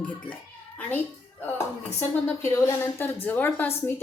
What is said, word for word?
घेतला आहे आणि मिक्सरमधनं फिरवल्यानंतर जवळपास मी